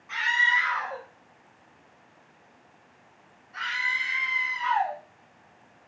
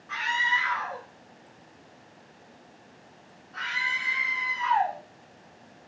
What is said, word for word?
(no speech)